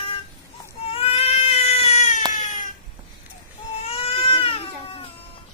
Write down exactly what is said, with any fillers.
(no speech)